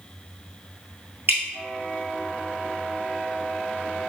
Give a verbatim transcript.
(no speech)